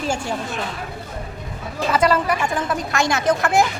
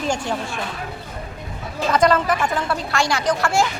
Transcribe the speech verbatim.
ঠিক আছে অবশ্যই। কাঁচা লঙ্কা কাঁচা লঙ্কা আমি খাই না, কেউ খাবে?